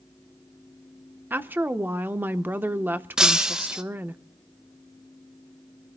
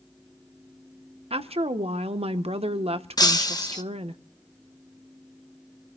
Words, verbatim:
After a while my brother left Winchester and